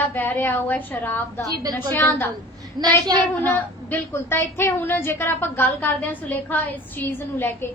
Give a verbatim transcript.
ਬਹਿ ਰਿਹਾ ਉਹ ਹੈ ਸ਼ਰਾਬ ਦਾ, ਨਸ਼ਿਆਂ ਦਾ। ਤਾਂ ਇੱਥੇ ਹੁਣ ਬਿਲਕੁਲ ਤਾਂ ਇੱਥੇ ਹੁਣ ਜੇਕਰ ਆਪਾਂ ਗੱਲ ਕਰਦੇ ਹਾਂ ਸੁਲੇਖਾ ਇਸ ਚੀਜ਼ ਨੂੰ ਲੈ ਕੇ